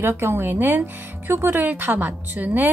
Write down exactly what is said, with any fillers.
이럴 경우에는 큐브를 다 맞추는